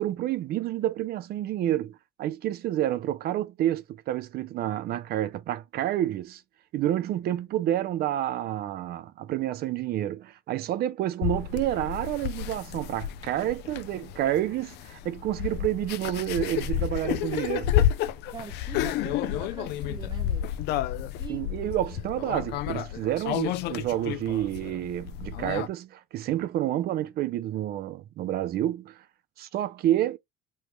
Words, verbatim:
foram proibidos de dar premiação em dinheiro. Aí o que eles fizeram? Trocaram o texto que estava escrito na, na carta para cards e durante um tempo puderam dar a premiação em dinheiro. Aí só depois, quando alteraram a legislação para cartas e cards, é que conseguiram proibir de novo eles de trabalharem com dinheiro. Eu, eu, eu lembro então. Da, assim, e o sistema básico, eles fizeram esses jogos de, de cartas, que sempre foram amplamente proibidos no, no Brasil, só que